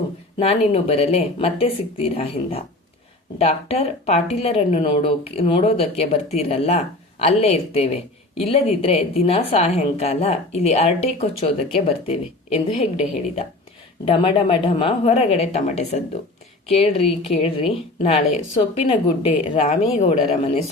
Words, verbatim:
ನಾನಿನ್ನು ಬರಲೇ, ಮತ್ತೆ ಸಿಗ್ತೀರಾ ಎಂದ. ಡಾಕ್ಟರ್ ಪಾಟೀಲರನ್ನು ನೋಡೋ ನೋಡೋದಕ್ಕೆ ಬರ್ತೀರಲ್ಲ, ಅಲ್ಲೇ ಇರ್ತೇವೆ. ಇಲ್ಲದಿದ್ರೆ ದಿನಾ ಸಾಯಂಕಾಲ ಇಲ್ಲಿ ಅರಟೆ ಕೊಚ್ಚೋದಕ್ಕೆ ಬರ್ತೇವೆ ಎಂದು ಹೆಗ್ಡೆ ಹೇಳಿದ. ಡಮ ಡಮ ಢಮ ಹೊರಗಡೆ ತಮಟೆ ಸದ್ದು. ಕೇಳ್ರಿ ಕೇಳ್ರಿ, ನಾಳೆ ಸೊಪ್ಪಿನ ಗುಡ್ಡೆ ರಾಮೇಗೌಡರ ಮನೆ